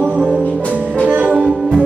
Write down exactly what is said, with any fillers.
(no speech)